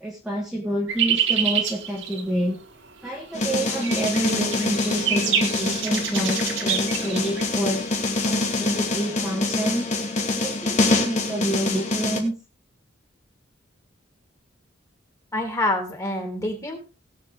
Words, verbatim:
responsible, he is the most effective way. Hi, today, have you ever written into certification plans to create for twenty-eight thousand? It makes a real difference. I have, and they do.